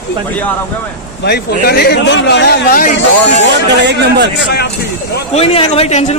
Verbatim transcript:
बढ़िया आ रहा हूँ मैं भाई, फोटो एकदम भाई, बहुत एक नंबर। कोई नहीं आएगा भाई, टेंशन